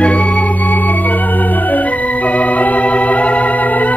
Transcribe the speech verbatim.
(no speech)